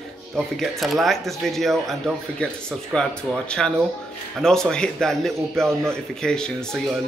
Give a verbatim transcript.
Don't forget to like this video and don't forget to subscribe to our channel, and also hit that little bell notification so you're